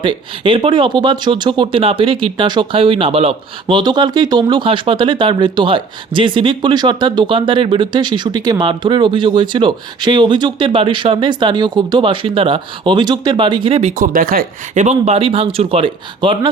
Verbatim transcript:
এরপরই অপবাদ সহ্য করতে না পেরে কীটনাশক খায় ওই নাবালক। গতকালকেই তমলুক হাসপাতালে তার মৃত্যু হয়। যে সিভিক পুলিশ অর্থাৎ দোকানদারের বিরুদ্ধে শিশুটিকে মারধরের অভিযোগ হয়েছিল, সেই অভিযুক্তের বাড়ির সামনে স্থানীয় ক্ষুব্ধ বাসিন্দারা অভিযুক্তের বাড়ি ঘিরে বিক্ষোভ দেখায় এবং বাড়ি ভাঙচুর করে। ঘটনা